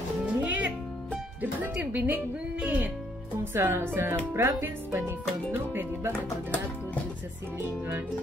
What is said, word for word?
Init. Di ba natin binignit? Kung sa sa province pa ni Fam, no? Kaya di ba katulad sa silingan.